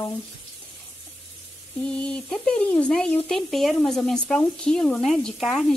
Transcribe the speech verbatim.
E temperinhos, né? E o tempero, mais ou menos, para um quilo, né, de carne,